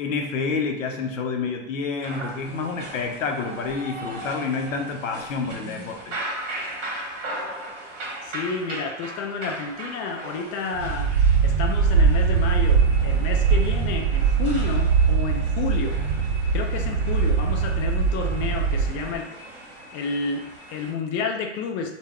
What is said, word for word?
N F L, que hacen show de medio tiempo, que es más un espectáculo para ir a disfrutarlo y no hay tanta pasión por el deporte. Sí, mira, tú estando en Argentina, ahorita estamos en el mes de mayo, el mes que viene, en junio o en julio, creo que es en julio, vamos a tener un torneo que se llama el, el, el Mundial de Clubes